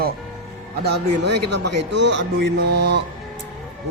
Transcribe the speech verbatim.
Ada Arduino nya, kita pakai itu Arduino